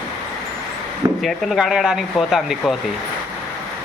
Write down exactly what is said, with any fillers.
చేతులు కడగడానికి పోతుంది కోతి.